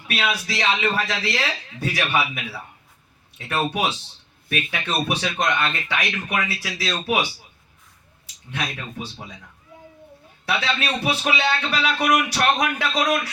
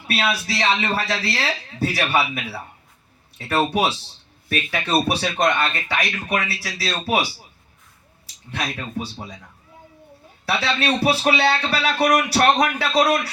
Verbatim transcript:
পেঁয়াজ দিয়ে আলু ভাজা দিয়ে ভেজে ভাত মেনে দাও। এটা উপোস? পেটটাকে উপোসের আগে টাইট করে নিচ্ছেন দিয়ে উপোস? না, এটা উপোস বলে না। তাতে আপনি উপোস করলে এক বেলা করুন, ছ ঘন্টা করুন,